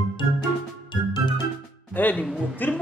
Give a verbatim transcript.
ஏய் நீ திரும்ப